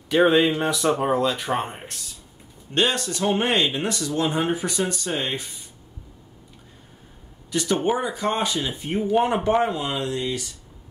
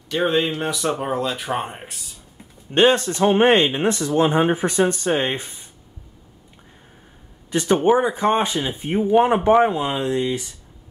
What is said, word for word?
Dare they mess up our electronics? This is homemade, and this is one hundred percent safe. Just a word of caution, if you want to buy one of these,